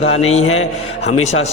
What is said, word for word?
नहीं है, हमेशा